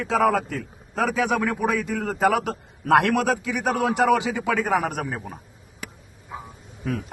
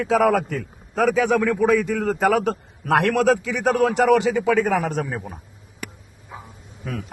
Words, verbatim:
करावं लागतील तर त्या जमिनी पुढे येतील. त्याला नाही मदत केली तर दोन चार वर्ष ती पडीक राहणार जमिनी पुन्हा.